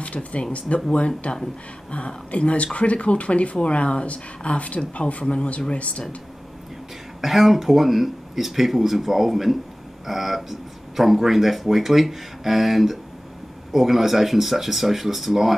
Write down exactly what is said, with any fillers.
of things that weren't done uh, in those critical twenty-four hours after Polferman was arrested. How important is people's involvement uh, from Green Left Weekly and organisations such as Socialist Alliance